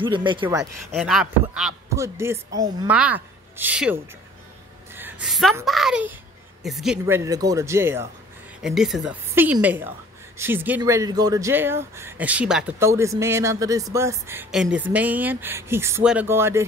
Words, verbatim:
you to make it right. And I put, I put this on my children. Somebody is getting ready to go to jail. And this is a female. She's getting ready to go to jail. And she about to throw this man under this bus. And this man, he swear to God that